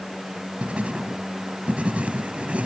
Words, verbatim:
(no speech)